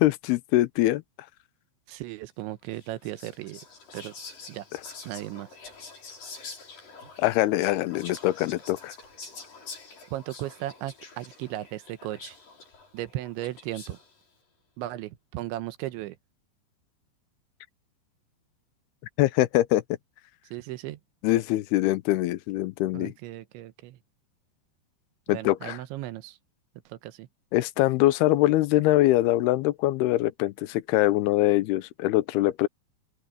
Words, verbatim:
Los chistes de tía. Sí, es como que la tía se ríe, pero ya, nadie más. Hágale, hágale, le toca, le toca. ¿Cuánto cuesta alquilar este coche? Depende del tiempo. Vale, pongamos que llueve. Sí, sí, sí. Sí, sí, sí, lo entendí, sí, lo entendí. Ok, ok, ok. Me bueno, toca. Ahí más o menos. Te toca así. Están dos árboles de Navidad hablando cuando de repente se cae uno de ellos. El otro le pregunta,